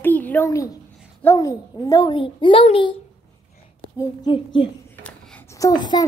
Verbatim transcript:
be lonely, lonely, lonely, lonely. Yeah, yeah, yeah. So sad.